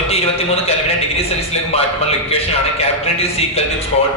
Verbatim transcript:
ഇരുപത്തിമൂന്ന് കെൽവിനെ ഡിഗ്രി സെൽഷ്യസിലേക്ക് മാറ്റുമ്പോൾ ഇക്വേഷൻ ആണ് capital T is equal to